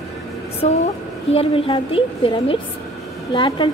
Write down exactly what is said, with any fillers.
So here we'll have the pyramids. Lateral